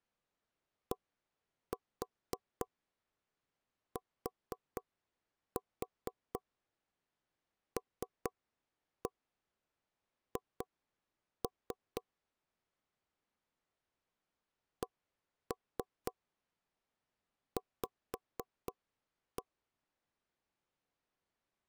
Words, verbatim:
(no speech)